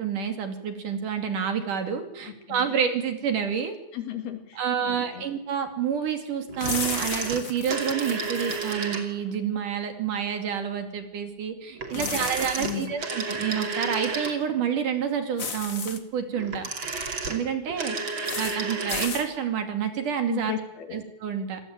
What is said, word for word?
ఉన్నాయి సబ్స్క్రిప్షన్స్ అంటే నావి కాదు. మా ఓకే. ఫ్రెండ్స్ ఇచ్చినవి. ఆహ్, ఓకే. ఇంకా మూవీస్ చూస్తాను. అలాగే సీరియల్స్ కూడా నేనెక్కువ చూస్తా అండి. 'జిన్ మాయాల మాయాజాలం' అని చెప్పేసి ఇలా చాలా చాలా హ్మ్. సీరియల్స్ ఉంటాయి. నేనొకసారి అయిపోయినయి కూడా మళ్ళీ రెండోసారి చూస్తా అనుకో కూర్చుంటా. ఎందుకంటే నాకంత ఇంట్రెస్ట్ అన్నమాట. నచ్చితే అన్ని సార్లు ఇంట్రెస్ట్. చూసేస్తూ ఉంటా.